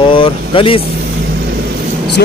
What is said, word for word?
और कल इस